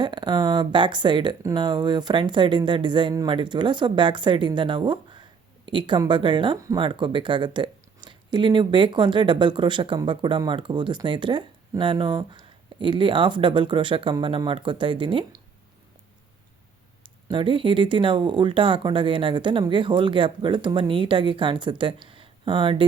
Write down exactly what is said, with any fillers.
Back side ನಾವು front ಸೈಡಿಂದ design ಮಾಡಿರ್ತೀವಲ್ಲ, ಸೊ ಬ್ಯಾಕ್ ಸೈಡಿಂದ ನಾವು ಈ ಕಂಬಗಳನ್ನ ಮಾಡ್ಕೋಬೇಕಾಗತ್ತೆ. ಇಲ್ಲಿ ನೀವು ಬೇಕು ಅಂದರೆ ಡಬಲ್ ಕ್ರೋಶ ಕಂಬ ಕೂಡ ಮಾಡ್ಕೋಬೋದು ಸ್ನೇಹಿತರೆ. ನಾನು ಇಲ್ಲಿ ಹಾಫ್ ಡಬಲ್ ಕ್ರೋಶ ಕಂಬನ ಮಾಡ್ಕೋತಾ ಇದ್ದೀನಿ. ನೋಡಿ, ಈ ರೀತಿ ನಾವು ಉಲ್ಟಾ ಹಾಕೊಂಡಾಗ ಏನಾಗುತ್ತೆ, ನಮಗೆ ಹೋಲ್ ಗ್ಯಾಪ್ಗಳು ತುಂಬ ನೀಟಾಗಿ ಕಾಣಿಸುತ್ತೆ. ಡಿ